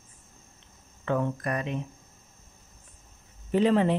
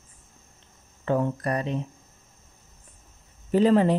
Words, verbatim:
ଟଙ୍କାରେ ପିଲାମାନେ